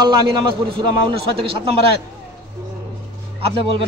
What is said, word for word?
আল্লাহ আমি নামাজ পড়ি সূরা মাউনের ছয় থেকে সাত নম্বর আয়াত। আপনি বলবেন